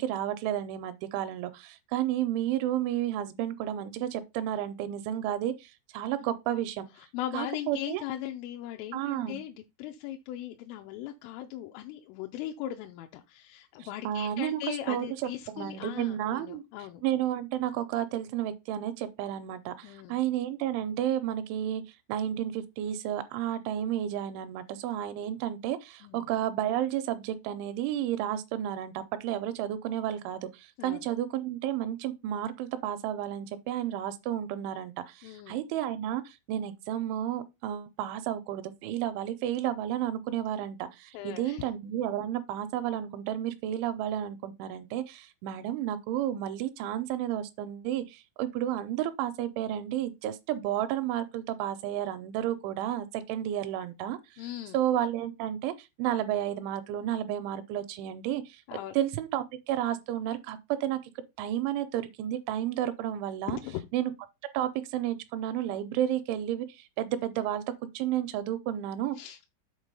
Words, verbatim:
బయటికి రావట్లేదండి ఈ మధ్య కాలంలో. కానీ మీరు మీ హస్బెండ్ కూడా మంచిగా చెప్తున్నారంటే నిజంగా అది చాలా గొప్ప విషయం. మా బాధ ఇంకేం కాకపోతే కాదండి. ఆ! వాడేంటంటే డిప్రెస్ అయిపోయి ఇది నా వల్ల కాదు అని వదిలేయకూడదనమాట. ఆహ్, వాడికేంటంటే నేనొక అది స్టోరీ తీసుకొని చెప్తానండి. ఆ! నిన్న అవును. అవును. నేను అంటే నాకొక తెలిసిన వ్యక్తి అనేది చెప్పారనమాట. హ్మ్. ఆయనేంటనంటే మనకి నైన్టీన్ ఫిఫ్టీస్ ఆ టైం ఏజ్ ఆయననమాట. సో, ఆయనేంటంటే హ్మ్. ఒక బయాలజీ సబ్జెక్ట్ అనేది రాస్తున్నారంట. అప్పట్లో ఎవరు చదువుకునేవాళ్ళు కాదు. కానీ అవును. చదువుకుంటే మంచి మార్కులతో పాస్ అవ్వాలని చెప్పి ఆయన రాస్తూ ఉంటున్నారంట. హ్మ్. అయితే ఆయన నేను ఎగ్జాము ఆహ్, పాస్ అవ్వకూడదు, ఫెయిల్ అవ్వాలి, ఫెయిల్ అవ్వాలి అని అనుకునేవారంట. ఆ! ఇదేంటండి ఎవరన్నా పాస్ అవ్వాలనుకుంటారు. మీరు ఫెయిల్ అవ్వాలని అనుకుంటున్నారంటే, మేడం నాకు మళ్ళీ ఛాన్స్ అనేది వస్తుంది. ఇప్పుడు అందరూ పాస్ అయిపోయారండి. జస్ట్ బోర్డర్ మార్కులతో పాస్ అయ్యారు అందరూ కూడా సెకండ్ ఇయర్‌లో అంట. హ్మ్. సో, వాళ్ళేంటంటే నలభై ఐదు మార్కులు, నలభై మార్కులొచ్చాయండి. అవును. తెలిసిన టాపిక్కే రాస్తూ ఉన్నారు. కాకపోతే నాకిక్కడ టైం అనేది దొరికింది. టైం దొరకడం వల్ల నేను కొత్త టాపిక్స్ నేర్చుకున్నాను. లైబ్రరీకెళ్ళి పెద్ద పెద్ద వాళ్ళతో కూర్చొని నేను చదువుకున్నాను.